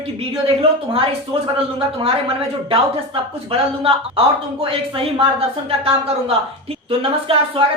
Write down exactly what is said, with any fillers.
की वीडियो देख लो, तुम्हारी सोच बदल दूंगा, तुम्हारे मन में जो डाउट है सब कुछ बदल दूंगा और तुमको एक सही मार्गदर्शन का काम करूंगा। ठीक, तो नमस्कार, स्वागत